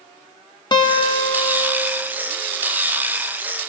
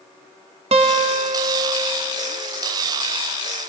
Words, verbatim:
(no speech)